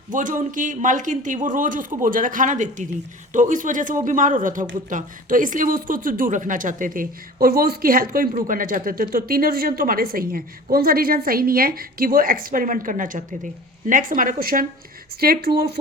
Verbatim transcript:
वो जो उनकी मालकिन थी वो रोज़ उसको बहुत ज़्यादा खाना देती थी, तो इस वजह से वो बीमार हो रहा था कुत्ता, तो इसलिए वो उसको दूर रखना चाहते थे और वो उसकी हेल्थ को इम्प्रूव करना चाहते थे। तो तीनों रीज़न तो हमारे सही हैं। कौन सा रीज़न सही नहीं है कि वो एक्सपेरिमेंट करना चाहते थे। नेक्स्ट हमारा क्वेश्चन, स्टेट ट्रू और